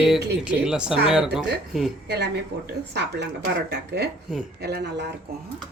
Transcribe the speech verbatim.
இட்லிக்கெல்லாம் செம்மையாக இருக்கும். எல்லாமே போட்டு சாப்பிட்லாங்க. பரோட்டாக்கு எல்லாம் நல்லாயிருக்கும்.